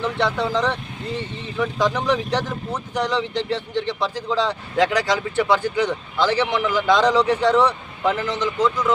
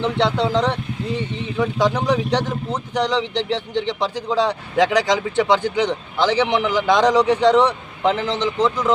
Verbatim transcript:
చేస్తూ ఉన్నారు. ఈ ఇటువంటి తరుణంలో విద్యార్థులు పూర్తి స్థాయిలో విద్యాభ్యాసం జరిగే పరిస్థితి కూడా ఎక్కడ కనిపించే పరిస్థితి లేదు. అలాగే మొన్న నారా లోకేష్ గారు పన్నెండు వందల కోట్ల